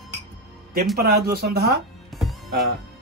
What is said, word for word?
ටෙම්පරාදුව සඳහා